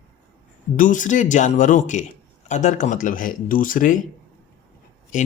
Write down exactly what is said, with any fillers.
दूसरे जानवरों के, अदर का मतलब है दूसरे,